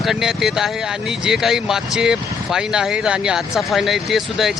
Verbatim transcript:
करण्यात येत आहे आणि जे काही मागचे फाईन आहेत आणि आजचा फाईन आहे ते सुद्धा